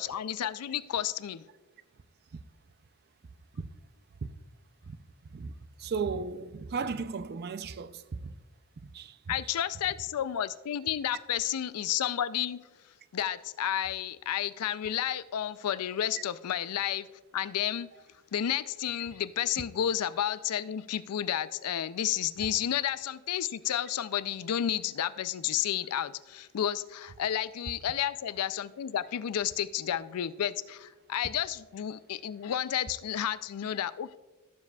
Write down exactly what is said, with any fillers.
and it has really cost me. So, how did you compromise trust? I trusted so much, thinking that person is somebody that I I can rely on for the rest of my life, and then the next thing the person goes about telling people that uh, this is this. You know, there are some things you tell somebody, you don't need that person to say it out, because uh, like you earlier said, there are some things that people just take to their grave. But I just do, wanted her to know that, okay,